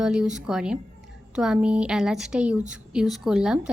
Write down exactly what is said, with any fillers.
Use করে, তো আমি এলাচটা ইউজ ইউজ করলাম।